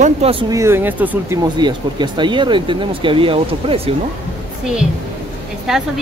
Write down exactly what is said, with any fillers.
¿Cuánto ha subido en estos últimos días? Porque hasta ayer entendemos que había otro precio, ¿no? Sí, está subiendo.